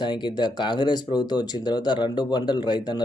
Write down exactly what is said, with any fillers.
సాయం కింద కాంగ్రెస్ ప్రభుత్వం వచ్చిన తర్వాత రెండు పంటలు రైతన్న